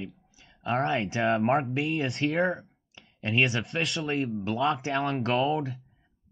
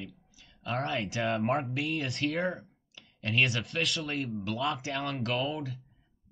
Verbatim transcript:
All right, uh, Mark B is here, and he has officially blocked Alan Gold